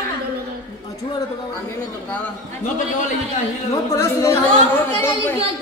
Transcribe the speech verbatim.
A Chulo le tocaba. A mí me tocaba. No, porque vos le quitas. No, por eso.